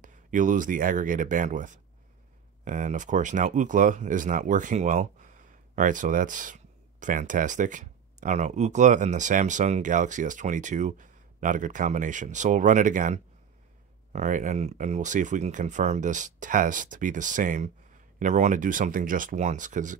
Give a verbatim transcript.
you'll lose the aggregated bandwidth. And of course now Ookla is not working well. Alright, so that's fantastic. I don't know, Ookla and the Samsung Galaxy S twenty-two, not a good combination. So we'll run it again. Alright, and, and we'll see if we can confirm this test to be the same. You never want to do something just once, because